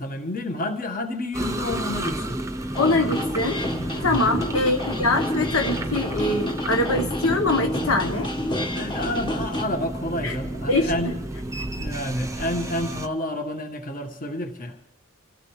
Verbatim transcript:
Tam emin değilim. Hadi hadi bir yüz lira oynamalıyız. Ona gitsin. Tamam. E, kağıt ve tabii ki e, araba istiyorum ama iki tane. Araba, araba kolay canım. Yani, yani en en pahalı araba ne, ne kadar tutabilir ki?